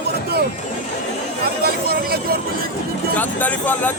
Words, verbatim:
Caatu Dali Fall la